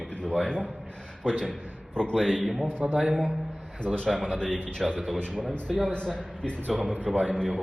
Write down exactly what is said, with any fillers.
підливаємо, потім проклеюємо, вкладаємо, залишаємо на деякий час для того, щоб вона відстоялася. Після цього ми вкриваємо його